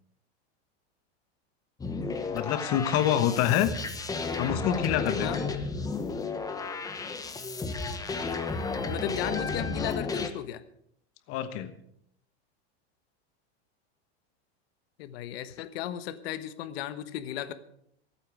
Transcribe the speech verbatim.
मतलब सूखा हुआ होता है, हम उसको गीला कर देते हैं। मतलब जानबूझ के हम गीला करते हैं उसको क्या? और क्या। ए भाई, ऐसा क्या हो सकता है जिसको हम जानबूझ के गीला कर